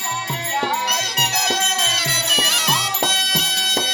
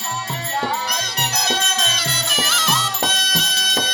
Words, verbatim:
(no speech)